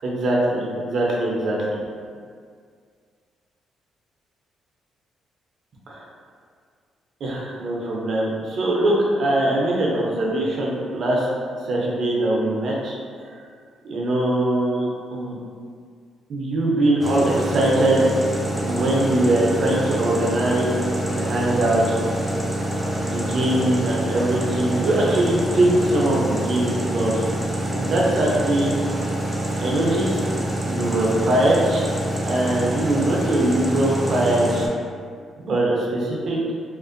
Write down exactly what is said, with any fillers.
Exactly, exactly, exactly. Yeah, no problem. So look, I, I made an observation last Saturday that we met. You know, mm, you being all excited when we were trying to organize a hangout, the games and everything. You actually picked some of the games, but that Saturday I noticed you were quiet, and you were not your usual quiet, but a specific